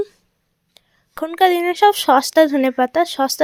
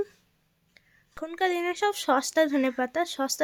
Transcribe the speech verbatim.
এখনকার দিনে সব সস্তা ধনেপাতা সস্তা